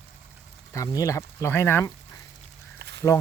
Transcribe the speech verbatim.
ตามนี้แหละครับเราให้น้ำลอง